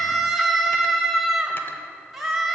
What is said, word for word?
(no speech)